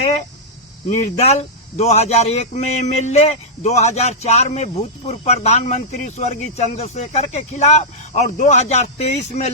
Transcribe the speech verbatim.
निर्दल दो हज़ार एक में एमएलए, दो हज़ार चार में भूतपूर्व प्रधानमंत्री स्वर्गीय चंद्रशेखर के खिलाफ और दो हज़ार तेईस में